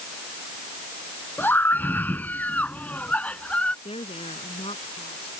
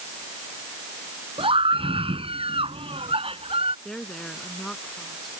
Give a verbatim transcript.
There, there, I'm not cross.